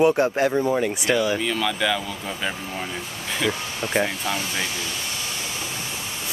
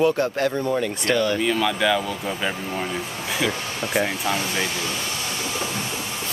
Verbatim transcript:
Woke up every morning still? Yeah, me and my dad woke up every morning. Okay. Same time as they did.